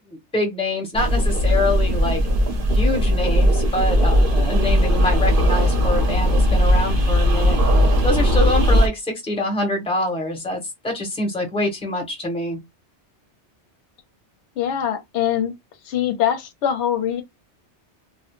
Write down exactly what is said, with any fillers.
big names, not necessarily, like, huge names, but, uh, a name that you might recognize for a band that's been around for a minute. Those are still going for, like, sixty to a hundred dollars. That's that just seems like way too much to me. Yeah, and see, that's the whole reason